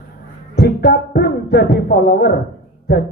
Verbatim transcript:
Jikapun jadi follower